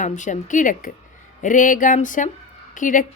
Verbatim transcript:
അംശം കിഴക്ക്. രേഖാംശം കിഴക്ക്